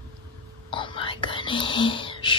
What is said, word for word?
Oh my goodness.